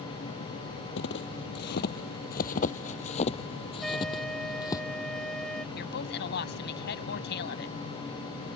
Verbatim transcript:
You're both at a loss to make head or tail of it.